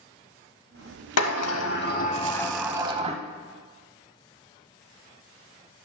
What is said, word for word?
(no speech)